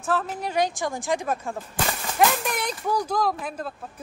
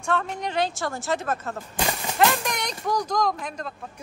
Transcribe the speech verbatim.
Tahminli renk challenge. Hadi bakalım. Pembe renk buldum. Hem de bak bak.